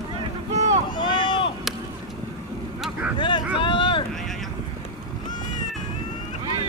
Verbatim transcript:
Get it, Tyler!